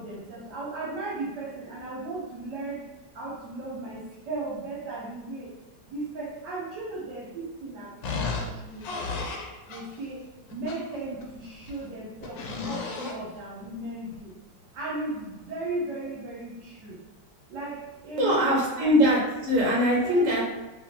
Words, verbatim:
themselves. I will admire the person and I want to learn how to love myself better the way this person. And you know there's this thing that they say men tend to show themselves much more than women do. And it's very, very, very true. Like, No, I've seen that too, and I think I